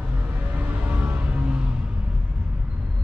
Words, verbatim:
(no speech)